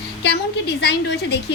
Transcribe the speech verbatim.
কেমন কি ডিজাইন রয়েছে দেখিয়ে